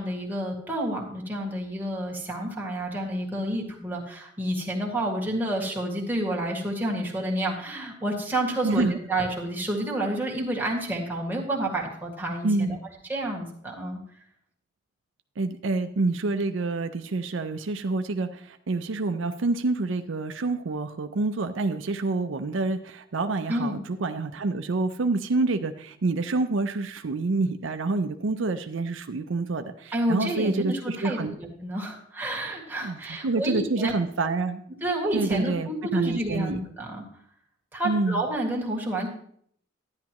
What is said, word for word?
的一个断网的这样的一个想法呀，这样的一个意图了。以前的话，我真的手机对于我来说，就像你说的那样，我上厕所就带手机，手机对我来说就是意味着安全感，我没有办法摆脱它，以前的话嗯。是这样子的，嗯。哎哎，你说这个的确是啊，有些时候这个有些时候我们要分清楚这个生活和工作，但有些时候我们的老板也好，嗯。主管也好，他们有时候分不清这个你的生活是属于你的，然后你的工作的时间是属于工作的，哎呦，然后这所以这个点真的说确实很得太对了，真的。嗯，这个我这个确实以前很烦啊。对，我以前的对对对，工作就非常是这个样理解你。子的。他嗯。老板跟同事完